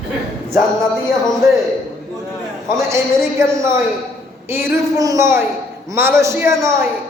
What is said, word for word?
জান্নাতিয়া হলে হলে আমেরিকান নয়, ইউরোপিয়ান নয়, মালয়েশিয়া নয়,